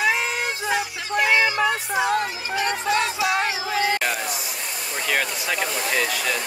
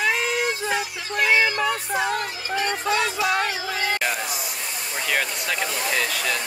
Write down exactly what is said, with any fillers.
Guys, we're here at the second location.